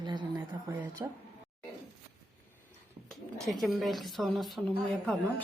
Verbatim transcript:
Lerine de koyacağım. Kekim belki sonra sunumu yapamam.